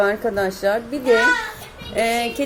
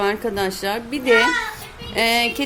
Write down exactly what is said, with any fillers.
Arkadaşlar bir de e,